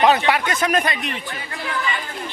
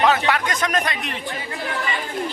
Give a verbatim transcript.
পার্কের সামনে সাইড দিয়ে দিচ্ছি।